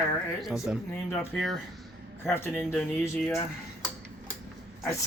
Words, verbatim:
It's Something. named up here. Crafted in Indonesia. I